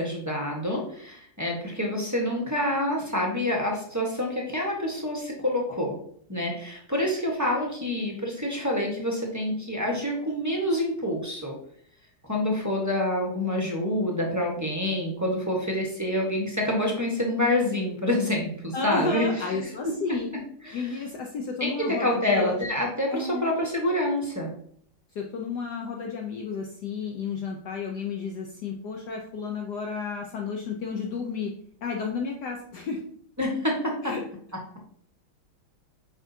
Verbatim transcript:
ajudado, eh, porque você nunca sabe a a situação que aquela pessoa se colocou, né. Por isso que eu falo que por isso que eu te falei que você tem que agir com menos impulso, quando for dar alguma ajuda para alguém, quando for oferecer alguém que você acabou de conhecer num barzinho, por exemplo, sabe. Aham. Ah, eu sou assim. E e assim, se eu tô Tem que numa ter roda de cautela, até até para sua é. própria segurança. Se eu tô numa roda de amigos, assim, em um jantar e alguém me diz assim: "Poxa, eh, fulano agora essa noite não tem onde dormir". "Ai, dorme na minha casa".